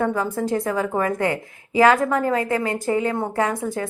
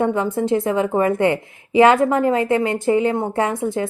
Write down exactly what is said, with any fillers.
ధ్వంసం చేసే వరకు వెళ్తే యాజమాన్యం అయితే మేము చేయలేము, క్యాన్సిల్ చేస్తాం